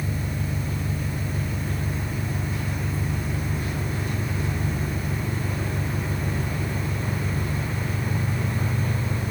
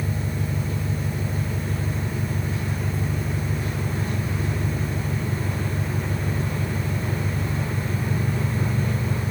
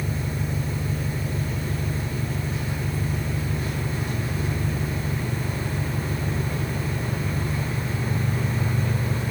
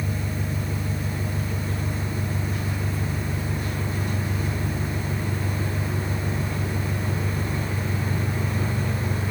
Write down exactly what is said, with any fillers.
(no speech)